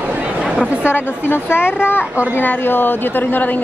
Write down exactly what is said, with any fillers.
Professor Agostino Serra, ordinario di otorrinolaringologia